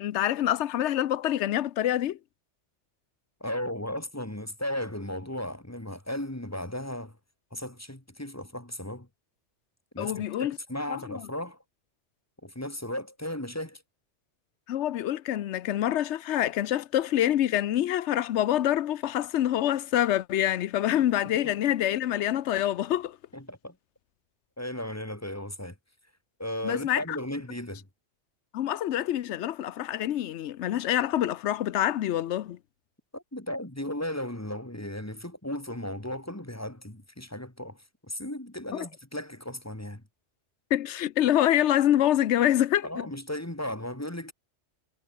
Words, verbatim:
انت عارف ان اصلا حماده هلال بطل يغنيها بالطريقه دي؟ اه هو اصلا استوعب الموضوع لما قال ان بعدها حصلت مشاكل كتير في الافراح بسببه. الناس هو كانت بتحب بيقول تسمعها في سبحان. الافراح وفي نفس الوقت بتعمل مشاكل. هو بيقول كان كان مرة شافها، كان شاف طفل يعني بيغنيها فراح باباه ضربه فحس ان هو السبب يعني، فبقى من بعدها يغنيها دي عيلة مليانة طيابة. هنا من هنا طيب صحيح. آه بس لسه مع ان عامل اغنيه جديده. هم اصلا دلوقتي بيشغلوا في الافراح اغاني يعني ملهاش اي علاقة بالافراح وبتعدي والله. بتعدي والله، لو لو يعني في قبول في الموضوع كله بيعدي، مفيش حاجه بتقف، بس بتبقى الناس بتتلكك اصلا يعني. اللي هو يلا عايزين نبوظ الجوازة. اه مش طايقين بعض، ما بيقول لك